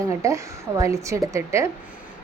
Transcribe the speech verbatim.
അങ്ങോട്ട് വലിച്ചെടുത്തിട്ട്